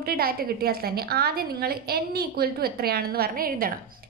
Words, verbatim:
Data കിട്ടിയാൽ തന്നെ ആദ്യം നിങ്ങൾ എൻ ഈക്വൽ ടു എത്രയാണെന്ന് പറഞ്ഞ് എഴുതണം.